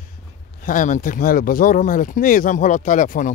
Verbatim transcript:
Elmentek már előbb az orra mellett, nézem, hol a telefonom.